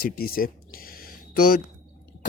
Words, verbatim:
City से। तो